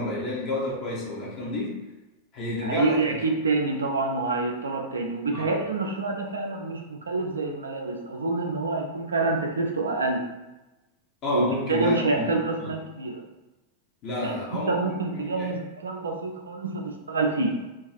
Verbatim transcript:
اللي هي الجوده كويسه والاكل نضيف هيرجع لك هيجي تاني. اكيد تاني طبعا وهيطلب تاني، وبيتهيألي المشروع ده فعلا مش مكلف زي الملابس، اظن ان هو هيكون فعلا تكلفته اقل، اه ممكن وبالتالي مش ده هيحتاج راس مال كبيره، لا لا لا بحيث ان انت هو ممكن ممكن تجهز مكان بسيط خالص وتشتغل فيه.